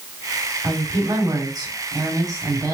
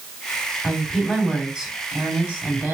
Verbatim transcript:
I repeat my words, Aramis and Ben.